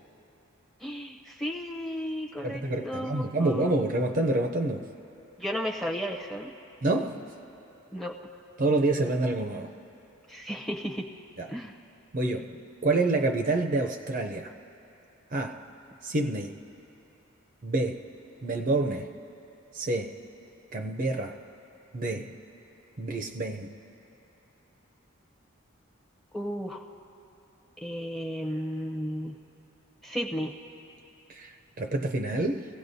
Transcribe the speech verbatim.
Sí, Perfecto, perfecto. Vamos, correcto. vamos, vamos, remontando, remontando. Yo no me sabía eso. ¿No? No. Todos los días se aprende algo nuevo. Sí. Ya. Voy yo. ¿Cuál es la capital de Australia? A. Sydney. B. Melbourne. C. Canberra. D. Brisbane. Uh, em, Sydney. Respuesta final.